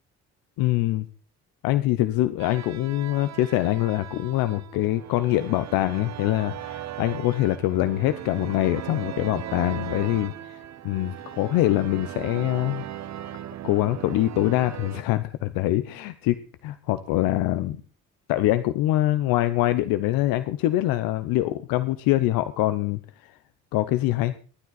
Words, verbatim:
Ừm, anh thì thực sự anh cũng ờ, chia sẻ là anh là cũng là một cái con nghiện bảo tàng ấy, thế là anh cũng có thể là kiểu dành hết cả một ngày ở trong một cái bảo tàng đấy thì ừm, có thể là mình sẽ cố gắng kiểu đi tối đa thời gian ở đấy chứ, hoặc là tại vì anh cũng ờ, ngoài ngoài địa điểm đấy ra thì anh cũng chưa biết là liệu Campuchia thì họ còn có cái gì hay.